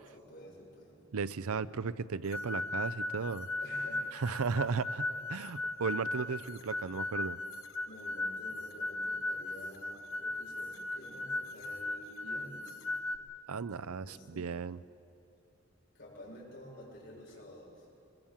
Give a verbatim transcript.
Le decís al profe que te lleve para la casa y todo. O el martes no tienes pico y placa, no me acuerdo. No, el martes no, ya me tocaría, creo que será eso que me toca el viernes. Ah, nada, es bien. Capaz me tomo materia los sábados.